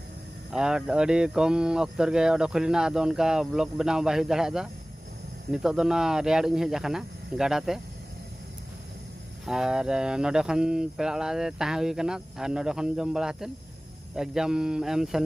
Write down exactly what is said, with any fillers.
ᱟᱨ ᱟᱹᱰᱤ ᱠᱚᱢ ᱚᱠᱛᱚ ᱨᱮᱜᱮ ᱚᱰᱚᱠ ᱦᱩᱭ ᱞᱮᱱᱟ ᱟᱫᱚ ᱚᱱᱠᱟ ᱵᱞᱚᱜ ᱵᱮᱱᱟᱣ ᱵᱟᱭ ᱦᱩᱭ ᱫᱟᱲᱮᱭᱟᱫᱟ ᱱᱤᱛᱚᱜ ᱫᱚ ᱚᱱᱟ ᱨᱮᱭᱟᱲ ᱤᱧ ᱦᱮᱡ ᱟᱠᱟᱱᱟ ᱜᱟᱰᱟᱛᱮ ᱟᱨ ᱱᱚᱰᱮ ᱠᱷᱚᱱ ᱯᱮᱲᱟ ᱚᱲᱟᱜ ᱨᱮ ᱛᱟᱦᱮᱸ ᱦᱩᱭ ᱟᱠᱟᱱᱟ ᱟᱨ ᱱᱚᱰᱮ ᱠᱷᱚᱱ ᱡᱚᱢ ᱵᱟᱲᱟ ᱠᱟᱛᱮᱫ एग्जाम एम सेन